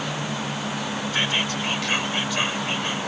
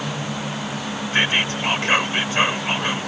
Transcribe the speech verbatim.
They need to knock out the town model.